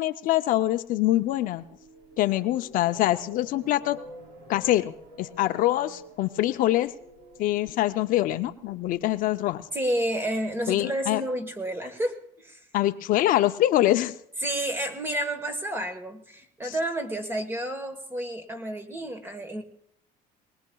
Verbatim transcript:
mezcla de sabores que es muy buena, que me gusta. O sea, es, es un plato casero. Es arroz con frijoles. Sí, sabes con frijoles, ¿no? Las bolitas esas rojas. Sí, eh, nosotros le decimos habichuela. Habichuelas a los frijoles. Sí, eh, mira, me pasó algo. No te voy a mentir, o sea, yo fui a Medellín a- en